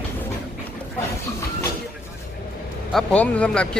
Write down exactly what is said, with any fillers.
ครับผมสำหรับคลิป